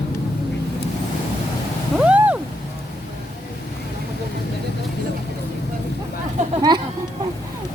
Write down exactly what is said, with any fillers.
Woo!